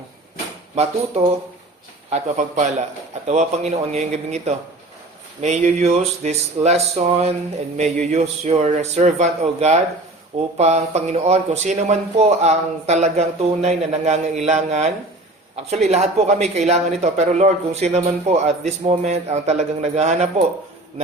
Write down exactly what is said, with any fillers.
matuto at mapagpala. At awa Panginoon ngayong gabing ito, may you use this lesson and may you use your servant, O God, upang Panginoon, kung sino man po ang talagang tunay na nangangailangan, actually lahat po kami kailangan ito, pero Lord, kung sino man po at this moment ang talagang naghahanap po